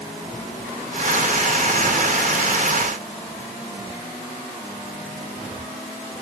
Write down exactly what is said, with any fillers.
(no speech)